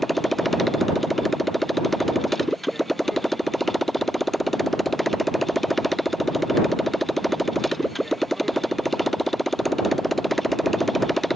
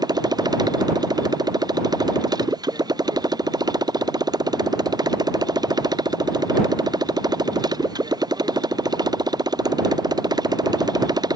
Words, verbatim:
(no speech)